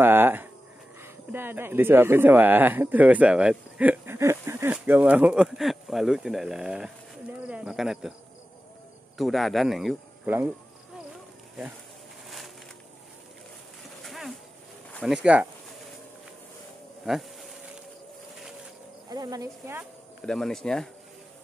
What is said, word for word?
Pak. Udah ada. Disuapin sama tuh sahabat. Gak mau. Malu cunda lah. Udah, udah. Makan atuh. Tuh udah ada Neng, yuk. Pulang yuk. Ayo. Ya. Hmm. Manis gak? Hah? Ada manisnya? Ada manisnya?